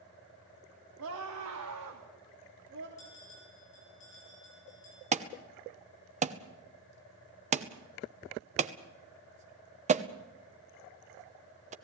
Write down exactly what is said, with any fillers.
(no speech)